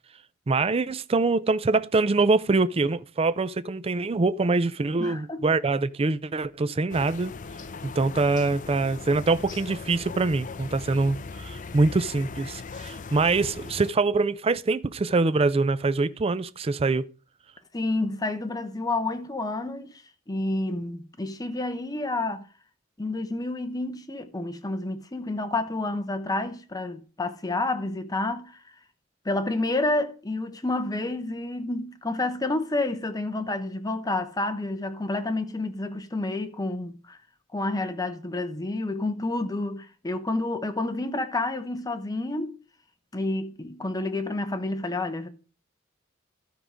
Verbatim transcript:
Mas estamos se adaptando de novo ao frio aqui. Eu não falo pra você que eu não tenho nem roupa mais de frio guardada aqui. Eu já tô sem nada. Então tá, tá sendo até um pouquinho difícil pra mim. Não tá sendo muito simples. Mas você te falou pra mim que faz tempo que você saiu do Brasil, né? Faz oito anos que você saiu. Sim, saí do Brasil há oito anos e estive aí há, em dois mil e vinte e um, estamos em vinte e cinco, então quatro anos atrás para passear, visitar pela primeira e última vez e confesso que eu não sei se eu tenho vontade de voltar, sabe? Eu já completamente me desacostumei com, com a realidade do Brasil e com tudo. Eu quando, eu quando vim para cá, eu vim sozinha e e quando eu liguei para minha família, eu falei, olha,